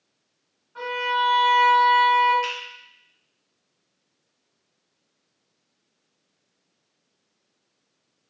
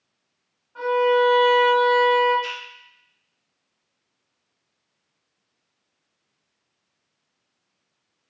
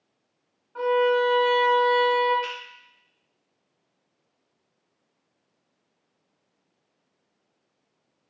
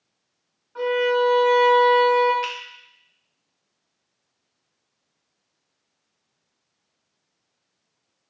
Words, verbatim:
(no speech)